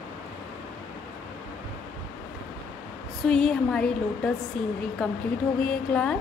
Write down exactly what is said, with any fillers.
सो so, ये हमारी lotus scenery complete हो गई है क्लास।